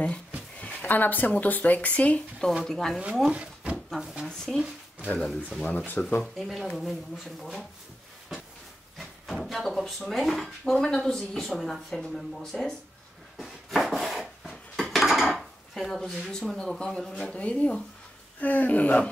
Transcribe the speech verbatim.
Άναψε μου το στο έξι, το τηγάνι μου, να βράσει. Έλα Λίτσα μου, άναψε το. Είμαι λαδωμένη όμως, δεν μπορώ. Να το κόψουμε, μπορούμε να το ζυγίσουμε να θέλουμε μπόσες. Θέλει να το ζυγίσουμε, να το κάνουμε όλα το ίδιο. Ε,